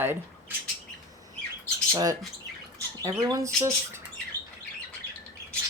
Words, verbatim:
But everyone's just